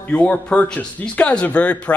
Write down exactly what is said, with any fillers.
your purchase. These guys are very proud.